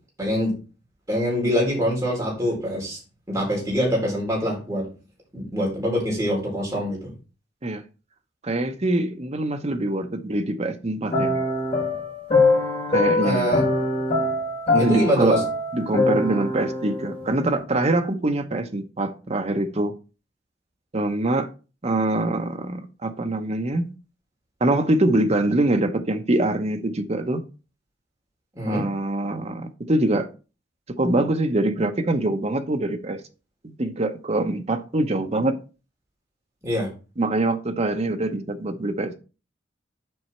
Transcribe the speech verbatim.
pengen pengen beli lagi konsol satu P S, entah P S tiga atau P S empat lah, buat buat apa buat ngisi waktu kosong gitu. Iya, kayak sih mungkin masih lebih worth it beli di P S empat ya. Kayaknya. Nah, itu gimana Mas? Di compare dengan P S tiga. Karena ter terakhir aku punya P S empat terakhir itu sama uh, apa namanya? Karena waktu itu beli bundling ya, dapat yang V R-nya itu juga tuh. Hmm. Uh, itu juga cukup bagus sih, dari grafik kan jauh banget tuh dari P S tiga ke empat tuh jauh banget. Iya. Makanya waktu itu akhirnya udah decide buat beli P S